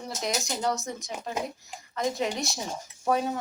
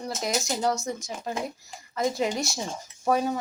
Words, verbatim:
Taste ఎలా వస్తుంది చెప్పండి. అది ట్రెడిషనల్. పోయిన